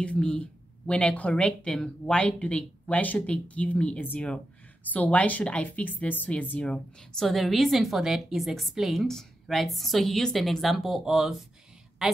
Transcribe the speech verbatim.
give me, when I correct them, why do they, why should they give me a zero? So why should I fix this to a zero? So the reason for that is explained, right? So he used an example of